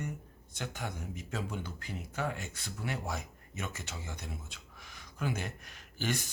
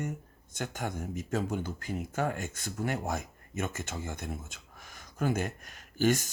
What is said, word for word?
세타는 밑변분을 높이니까 x분의 y 이렇게 정의가 되는 거죠. 그런데